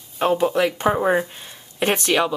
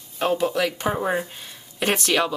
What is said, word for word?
elbow, like part where it hits the elbow.